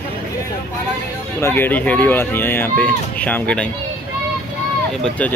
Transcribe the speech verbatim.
पूरा गेड़ी शेड़ी वाला सीन है यहाँ पे शाम के टाइम। ये बच्चा